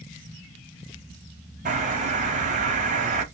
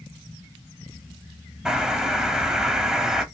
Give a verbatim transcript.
(no speech)